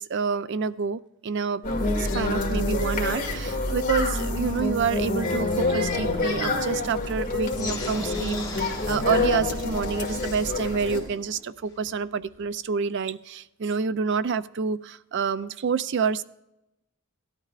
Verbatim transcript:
uh, in a go in a span of maybe one hour, because you know you are able to focus deeply up just after waking up from sleep. Uh, early hours of the morning, it is the best time where you can just focus on a particular storyline. You know, you do not have to um, force your